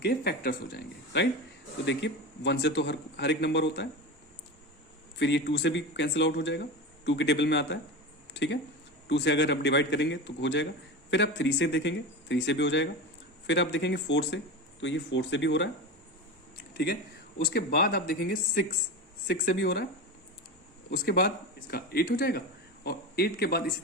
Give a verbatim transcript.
के फैक्टर्स हो जाएंगे, राइट। तो देखिए वन से तो हर हर एक नंबर होता है, फिर ये टू से भी कैंसिल आउट हो जाएगा, टू के टेबल में आता है, ठीक है। टू से अगर आप डिवाइड करेंगे तो हो जाएगा, फिर आप थ्री से देखेंगे, थ्री से भी हो जाएगा, फिर आप देखेंगे फोर से, तो ये फोर से भी हो रहा है, ठीक है। उसके बाद आप देखेंगे सिक्स, सिक्स से भी हो रहा है, उसके बाद इसका एट हो जाएगा, और एट के बाद इसी